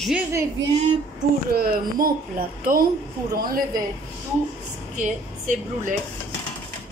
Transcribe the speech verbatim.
Je reviens pour euh, mon plateau pour enlever tout ce qui s'est brûlé.